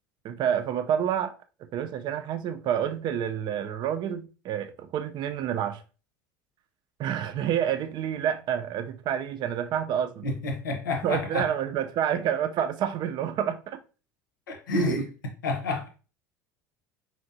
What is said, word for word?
ف- فبطلع فلوس عشان احاسب، فقلت لل- للراجل آه، خد اتنين من العشرة. هي قالت لي لا ما تدفعليش، انا دفعت اصلا. قلت لها انا مش بدفع لك، انا بدفع لصاحبي اللي ورا.